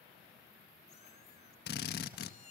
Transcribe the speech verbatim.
(no speech)